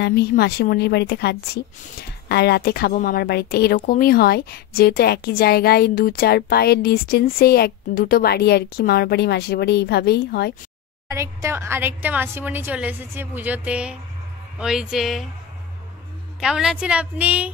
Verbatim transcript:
আমি মাসিমণির বাড়িতে খাচ্ছি আর রাতে খাবো মামার বাড়িতে। এরকমই হয়, যেহেতু একই জায়গায় দু চার পায়ের ডিস্টেন্সেই এক দুটো বাড়ি আর কি, মামার বাড়ি মাসির বাড়ি এইভাবেই হয়। আরেকটা আরেকটা মাসিমণি চলে এসেছে পুজোতে। ওই যে, কেমন আছেন আপনি?